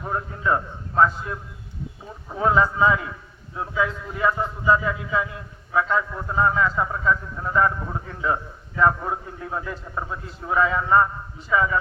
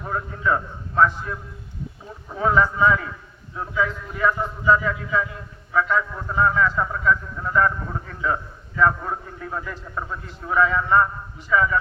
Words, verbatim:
थोडखिंड पाचशे फूट खोल असणारी जणू काही सूर्याचा सुद्धा त्या ठिकाणी प्रकाश पोचणार नाही अशा प्रकारची घनदाट घोडखिंड, त्या घोडखिंडीमध्ये छत्रपती शिवरायांना विशाळ